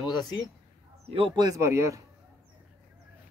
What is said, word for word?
así, o puedes variar.